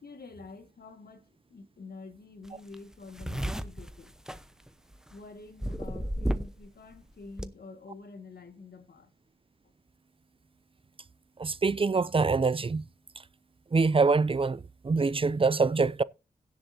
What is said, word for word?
you realize how much e- energy we waste on the daily basis, worrying about things we can't change or overanalyzing the past. Speaking of the energy, we haven't even breached the subject of